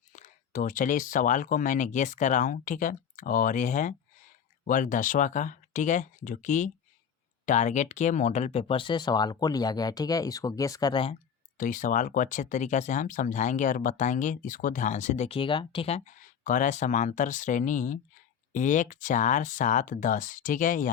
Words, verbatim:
तो चलिए इस सवाल को मैंने गेस कर रहा हूँ, ठीक है। और ये है वर्ग दसवां का, ठीक है, जो कि टारगेट के मॉडल पेपर से सवाल को लिया गया है, ठीक है। इसको गेस कर रहे हैं तो इस सवाल को अच्छे तरीक़े से हम समझाएंगे और बताएंगे, इसको ध्यान से देखिएगा, ठीक है। कह रहा है समांतर श्रेणी एक चार सात दस, ठीक है।